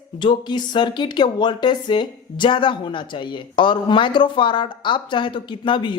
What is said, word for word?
जो कि सर्किट के वोल्टेज से ज़्यादा होना चाहिए। और माइक्रोफाराड आप चाहे तो कितना भी